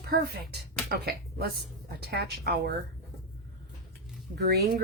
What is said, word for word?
Perfect. Okay, let's attach our green